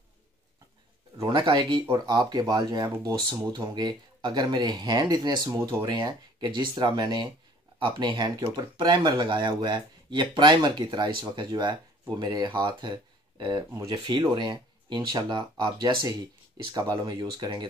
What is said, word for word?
रौनक आएगी और आपके बाल जो है वो बहुत स्मूथ होंगे। अगर मेरे हैंड इतने स्मूथ हो रहे हैं कि जिस तरह मैंने अपने हैंड के ऊपर प्राइमर लगाया हुआ है, ये प्राइमर की तरह इस वक्त जो है वो मेरे हाथ मुझे फील हो रहे हैं। इंशाल्लाह आप जैसे ही इसका बालों में यूज़ करेंगे